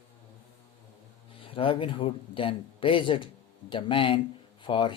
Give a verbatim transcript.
Robin Hood then praised the man for